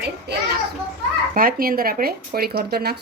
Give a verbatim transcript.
તેલ નાખશું. ભાતની અંદર આપણે થોડી હળદર નાખશું.